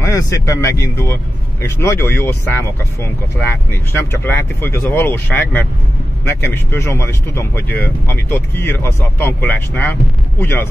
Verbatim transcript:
Nagyon szépen megindul, és nagyon jó számokat fogunk ott látni. És nem csak látni fogjuk, ez a valóság, mert nekem is Peugeot van, és tudom, hogy amit ott kiír, az a tankolásnál ugyanaz